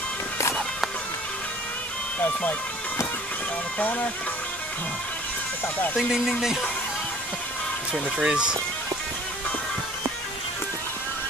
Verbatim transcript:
Nice, Mike. Down the corner. It's not bad. Ding, ding, ding, ding. Between the trees.